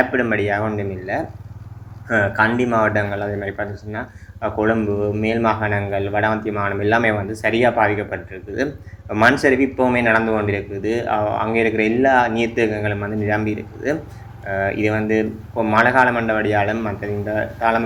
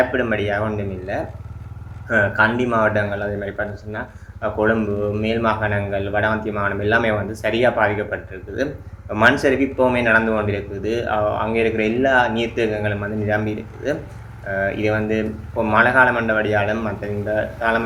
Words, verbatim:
பயப்படும்படியாக ஒன்றும் இல்லை. கண்டி மாவட்டங்கள் அதே மாதிரி பார்த்துச்சுன்னா கொழும்பு, மேல் மாகாணங்கள், வடமத்திய மாகாணம் எல்லாமே வந்து சரியாக பாதிக்கப்பட்டிருக்குது. மண் சரிவு இப்போவுமே நடந்து கொண்டிருக்குது. அங்கே இருக்கிற எல்லா நீர்த்தேக்கங்களும் வந்து நிரம்பி இருக்குது. இது வந்து இப்போ மழை காலம் என்ற வழியாலும் மற்ற இந்த காலம்